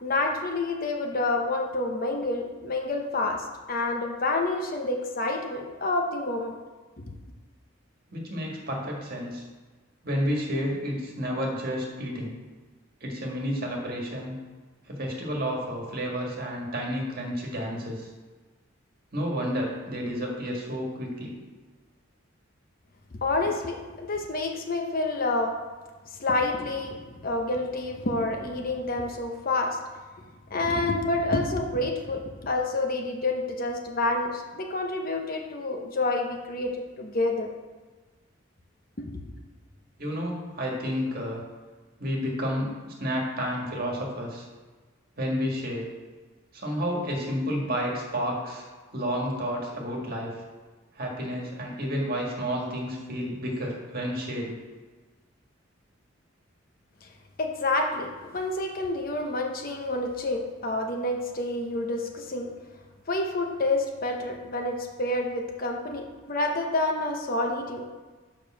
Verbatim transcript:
Naturally, they would uh, want to mingle, mingle fast, and vanish in the excitement of the moment. which makes perfect sense. When we share, it's never just eating, it's a mini celebration, a festival of uh, flavors and tiny crunchy dances. No wonder they disappear so quickly. Honestly, this makes me feel uh, slightly uh, guilty for eating them so fast, and but also grateful. Also, they didn't just vanish; they contributed to joy we created together. You know, I think uh, we become snack time philosophers when we share. Somehow, a simple bite sparks long thoughts about life, happiness, and even why small things feel bigger when shared. Exactly. One second you're munching on a chip, uh, the next day you're discussing why food tastes better when it's paired with company rather than a solitude.